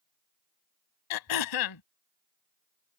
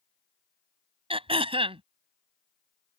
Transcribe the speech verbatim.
(no speech)